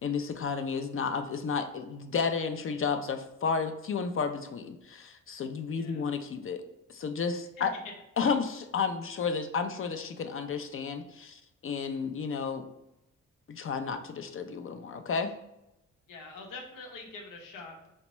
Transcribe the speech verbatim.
in this economy is not is not data entry jobs are far few and far between. So you really want to keep it. So just I, I'm I'm sure that I'm sure that she can understand, and you know, try not to disturb you a little more. Okay. Yeah, I'll definitely give it a shot.